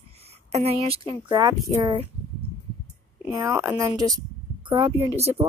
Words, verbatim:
And then you're just going to grab your nail and then just grab your Ziploc